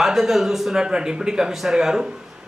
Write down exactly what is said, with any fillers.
బాధ్యతలు చూస్తున్నటువంటి deputy commissioner గారు